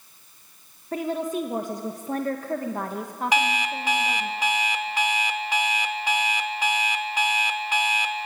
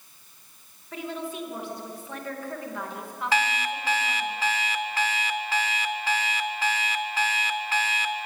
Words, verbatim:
Pretty little seahorses with slender, curving bodies often